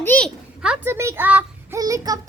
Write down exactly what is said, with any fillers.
Daddy, how to make a helicopter?